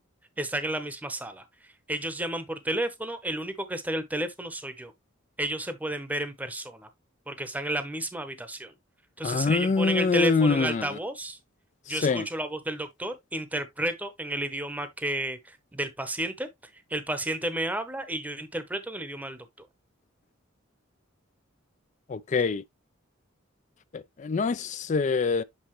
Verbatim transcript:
están en la misma sala. Ellos llaman por teléfono, el único que está en el teléfono soy yo. Ellos se pueden ver en persona, porque están en la misma habitación. Entonces ellos ponen el teléfono en Ah, altavoz, yo sí. escucho la voz del doctor, interpreto en el idioma que del paciente, el paciente me habla y yo interpreto en el idioma del doctor. Ok. Eh, No es, eh,